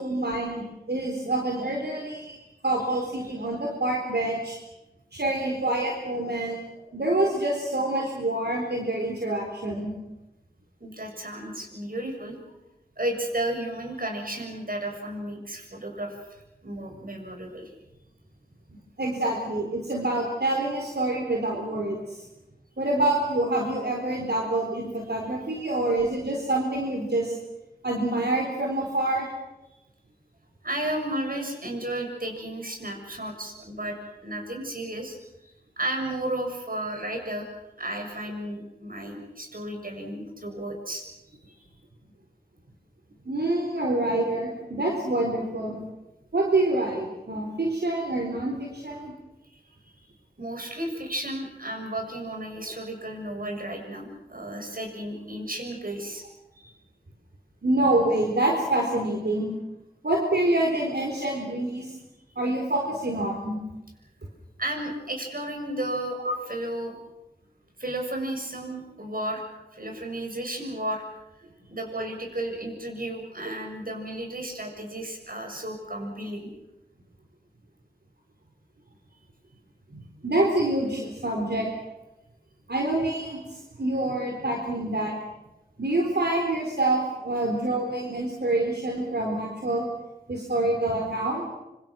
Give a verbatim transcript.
mind is of an elderly couple sitting on the park bench, sharing a quiet moment. There was just so much warmth in their interaction. That sounds beautiful. It's the human connection that often makes photograph more memorable. Exactly. It's about telling a story without words. What about you? Have you ever dabbled in photography or is it just something you've just admired from afar? I have always enjoyed taking snapshots, but nothing serious. I'm more of a writer. I find my storytelling through words. Mm, a writer. That's wonderful. What do you write? Uh, fiction or non-fiction? Mostly fiction. I'm working on a historical novel right now, uh, set in ancient Greece. No way. That's fascinating. What period in ancient Greece are you focusing on? I'm exploring the philo- Peloponnesian War, Peloponnesian War, the political intrigue, and the military strategies are so compelling. That's a huge subject. I'm amazed you're tackling that. Do you find yourself uh, drawing inspiration from actual historical account?